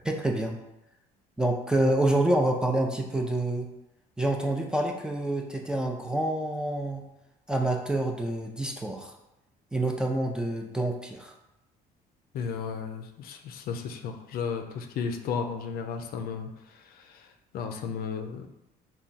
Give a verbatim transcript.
Très très bien. Donc euh, aujourd'hui, on va parler un petit peu de... J'ai entendu parler que tu étais un grand amateur de d'histoire, et notamment de d'Empire. Et euh, c- ça, c'est sûr. Je- tout ce qui est histoire en général, ça me, non, ça me,